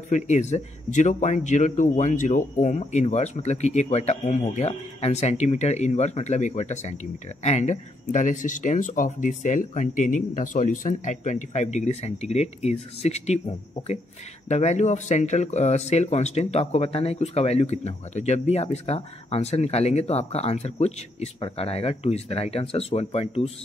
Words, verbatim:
फिर is zero point zero to one zero ohm inverse मतलब कि एक बटा ओम हो गया, एंड सेंटीमीटर इनवर्स मतलब एक बटा centimetre, and the resistance of the cell containing the solution at twenty five degree centigrade is sixty Om. Okay, the value of central cell constant, तो आपको बताना है कि उसका वैल्यू कितना होगा। तो जब भी आप इसका आंसर निकालेंगे तो आपका आंसर कुछ इस प्रकार आएगा, two is the right answer, one point two